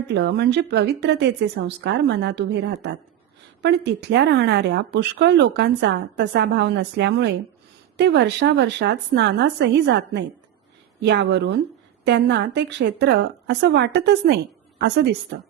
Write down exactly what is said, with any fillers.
म्हटलं म्हणजे पवित्रतेचे संस्कार मनात उभे राहतात. पण तिथल्या राहणाऱ्या पुष्कळ लोकांचा तसा भाव नसल्यामुळे ते वर्षावर्षात स्नानासही जात नाहीत. यावरून त्यांना ते क्षेत्र असं वाटतच नाही असं दिसतं.